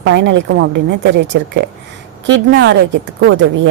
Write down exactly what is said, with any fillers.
பயனளிக்கும் அப்படின்னு தெரிவிச்சிருக்கு. கிட்னி ஆரோக்கியத்துக்கு உதவிய